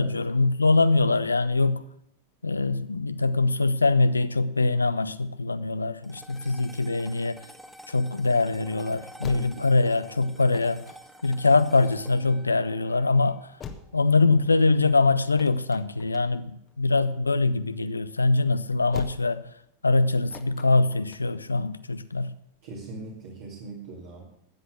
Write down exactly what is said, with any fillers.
diyorum. Mutlu olamıyorlar yani yok e, bir takım sosyal medyayı çok beğeni amaçlı kullanıyorlar. İşte fiziki beğeniye çok değer veriyorlar. Bir paraya, çok paraya, bir kağıt parçasına çok değer veriyorlar ama onları mutlu edebilecek amaçları yok sanki. Yani biraz böyle gibi geliyor. Sence nasıl amaç ve araç arası bir kaos yaşıyor şu anki çocuklar? Kesinlikle, kesinlikle öyle abi.